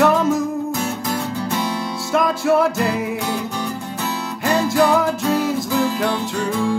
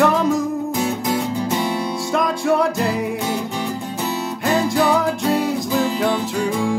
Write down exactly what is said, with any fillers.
your mood, start your day, and your dreams will come true.